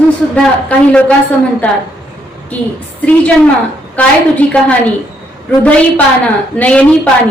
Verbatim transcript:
सुद्धा काही लोक असं म्हणतात की स्त्री जन्म काय तुझी कहाणी, हृदयी पान नयनी पाणी.